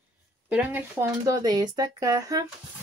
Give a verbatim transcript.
Pero en el fondo de esta caja